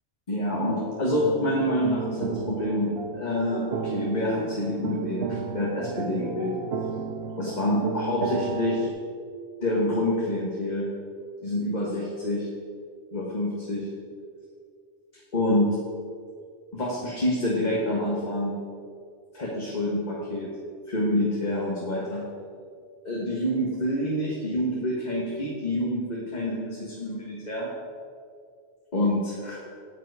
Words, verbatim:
Ja, und also meiner Meinung nach ist halt das Problem, äh, okay, wer hat C D U gewählt? Wer hat S P D gewählt? Das waren hauptsächlich deren Grundklientel. Die sind über sechzig, über fünfzig. Und was beschließt er direkt am Anfang? Fettes Schuldenpaket für Militär und so weiter. Äh, Die Jugend will ihn nicht, die Jugend will keinen Krieg, die Jugend will keine Investition im Militär. Und